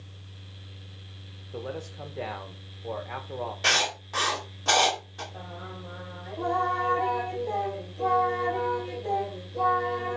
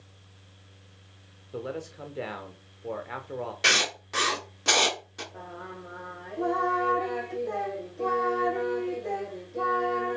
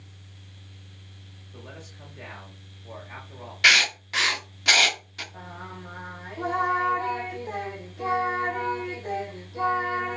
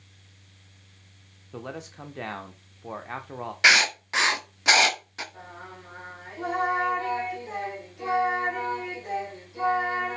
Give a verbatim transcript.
So let us come down, for after all...